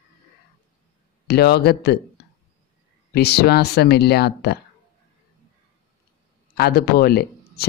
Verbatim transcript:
ലോകത്ത് വിശ്വാസമില്ലാത്ത, അതുപോലെ